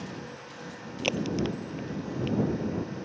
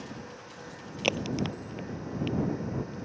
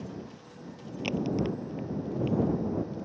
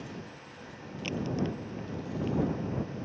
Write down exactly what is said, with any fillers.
(no speech)